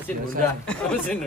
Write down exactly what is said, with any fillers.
Sin udah.